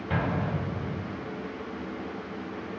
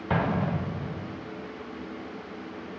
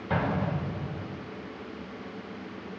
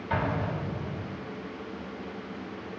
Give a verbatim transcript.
(no speech)